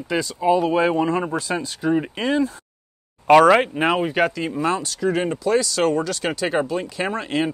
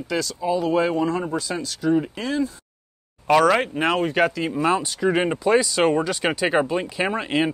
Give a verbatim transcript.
this all the way one hundred percent screwed in. All right, now we've got the mount screwed into place, so we're just going to take our Blink camera and